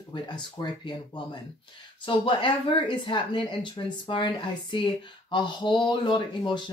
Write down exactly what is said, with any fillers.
with a Scorpion woman. So whatever is happening and transpiring, I see a whole lot of emotional